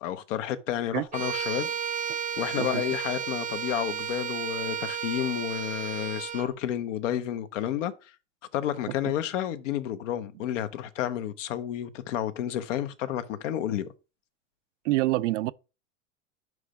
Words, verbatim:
او اختار حتة يعني اوكي. نروح انا والشباب، واحنا بقى اوكي. ايه حياتنا طبيعة وجبال وتخييم وسنوركلينج ودايفنج والكلام ده. اختار لك مكان يا اوكي. باشا واديني بروجرام، قول لي هتروح تعمل وتسوي وتطلع وتنزل، فاهم؟ اختار لك مكان وقول لي بقى. يلا بينا.